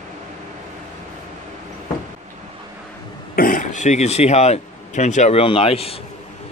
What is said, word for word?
So you can see how it turns out real nice.